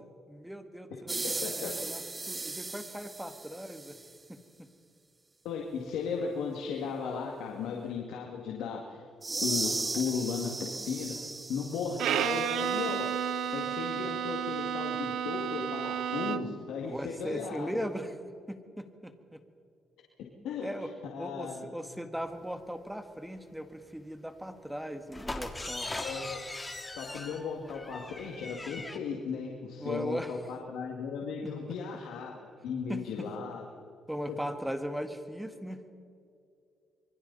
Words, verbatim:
Meu Deus do céu, você quase cai pra trás. E você lembra quando chegava lá, cara, nós brincávamos de dar os pulos lá na piscina, no morro, você se lembra? É, ou, você, você dava o mortal pra frente, né? Eu preferia dar pra trás o mortal. Só que o meu mortal pra frente era perfeito, né? O seu mortal pra trás era meio gambiarra, em meio de lado. Pô, mas pra trás é mais difícil, né?